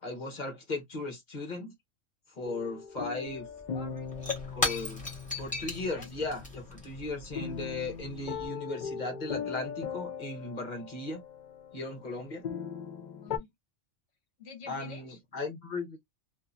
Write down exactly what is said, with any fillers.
I was architecture student for five for for two years. Yeah, yeah, for two years in the in the Universidad del Atlántico in Barranquilla, here in Colombia. Mm. Did you And finish? I really